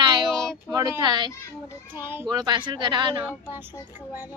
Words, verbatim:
આવ્યો મોડું થાય ગોળો પાછળ કરાવવાનો